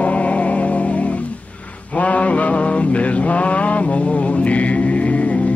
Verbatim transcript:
Harlem is harmony.